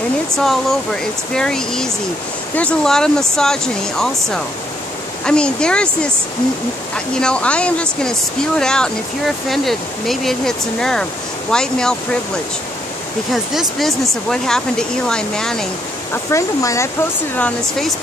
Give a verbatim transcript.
And it's all over. It's very easy. There's a lot of misogyny also. I mean, there is this, you know, I am just going to spew it out, and if you're offended, maybe it hits a nerve. White male privilege. Because this business of what happened to Eli Manning, a friend of mine, I posted it on his Facebook